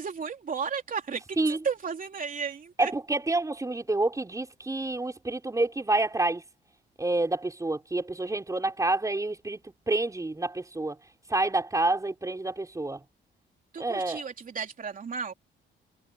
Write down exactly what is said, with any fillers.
Eu vou embora, cara. O que, que vocês estão fazendo aí ainda? É porque tem alguns filmes de terror que diz que o espírito meio que vai atrás é, da pessoa. Que a pessoa já entrou na casa e o espírito prende na pessoa. Sai da casa e prende na pessoa. Tu é... curtiu Atividade Paranormal?